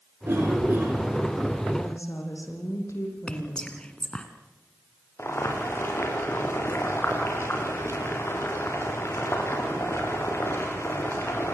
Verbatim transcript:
Two minutes up.